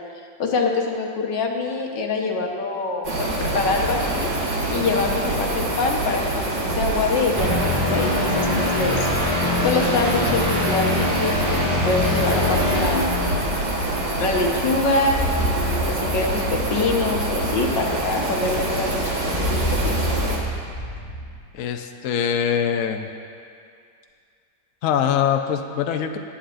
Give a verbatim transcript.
O sea, lo que se me ocurría a mí era llevarlo, bueno, prepararlo y llevarlo en parte de pan para que cuando se aguade y ya no se ahí después de pues los tacos individualmente puedes llevar aparte la, la lechuga, los pepinos o así para comer los tacos. Este. Ah, pues bueno, yo creo